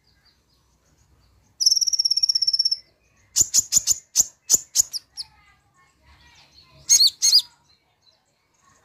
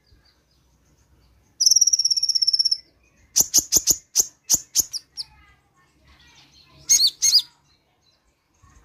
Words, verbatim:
(no speech)